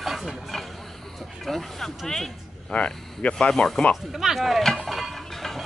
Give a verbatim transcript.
All right, we got five more. Come on. Come on. Got it.